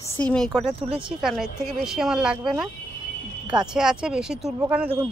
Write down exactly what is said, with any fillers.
সিম এই কটা তুলেছি, কারণ এর থেকে বেশি আমার লাগবে না। গাছে আছে, বেশি তুলবো কেন, দেখুন